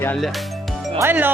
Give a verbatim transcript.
Geldi. Hello.